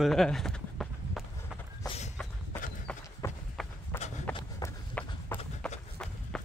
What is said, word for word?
there.